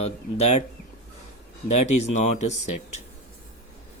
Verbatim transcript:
that that is not a set.